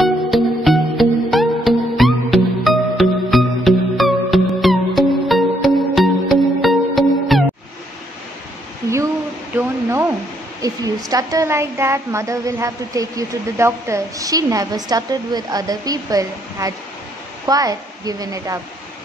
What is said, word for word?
You don't know. If you stutter like that, mother will have to take you to the doctor. She never stuttered with other people, had quite given it up.